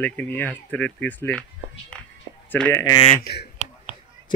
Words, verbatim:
लेकिन ये हंसते रहती इसलिए चलिए एंड